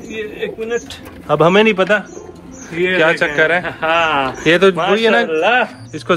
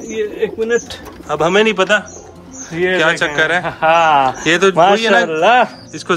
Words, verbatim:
ये एक मिनट, अब हमें नहीं पता क्या चक्कर है। हाँ, ये तो वही है ना, इसको